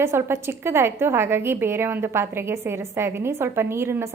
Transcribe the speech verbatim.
ಸ್ವಲ್ಪ ಚಿಕ್ಕದಾಯಿತು, ಹಾಗಾಗಿ ಬೇರೆ ಒಂದು ಪಾತ್ರೆಗೆ ಸೇರಿಸ್ತಾ ಇದ್ದೀನಿ. ಸ್ವಲ್ಪ ನೀರನ್ನು